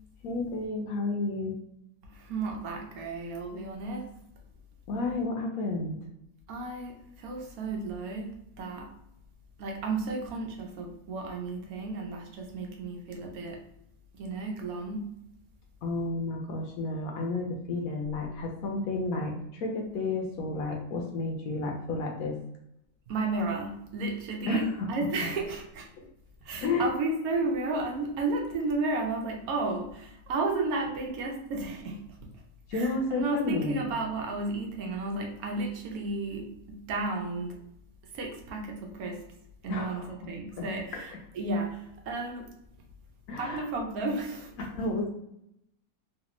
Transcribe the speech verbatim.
Hey babe, how are you? Not that great, I'll be honest. Why? What happened? I feel so low that, like, I'm so conscious of what I'm eating, and that's just making me feel a bit, you know, glum. Oh my gosh, no, I know the feeling. Like, has something like triggered this or like what's made you like feel like this? My mirror, literally, I think I'll be so real. I, I looked in the mirror and I was like, oh, I wasn't that big yesterday. Do you know what's so And I was thinking funny? about what I was eating, and I was like, I literally downed six packets of crisps in one sitting. So, yeah, um, I'm the problem.